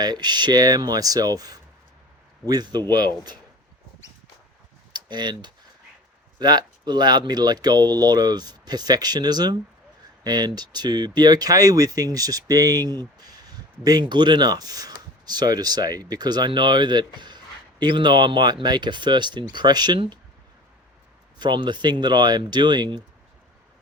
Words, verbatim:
I share myself with the world. And that allowed me to let go a lot of perfectionism and to be okay with things just being being good enough, so to say, because I know that even though I might make a first impression from the thing that I am doing,